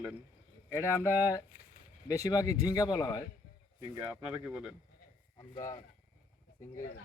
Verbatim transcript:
এটা আমরা বেশিরভাগই ঝিঙ্গা বলা হয়। ঝিঙ্গা আপনারা কি বলেন? আমরা ঝিঙ্গা।